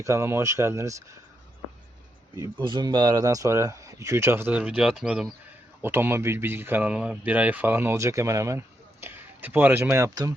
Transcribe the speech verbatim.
Kanalıma hoş geldiniz. Uzun bir aradan sonra iki üç haftadır video atmıyordum otomobil bilgi kanalıma. Bir ay falan olacak hemen hemen. Tipo aracıma yaptım.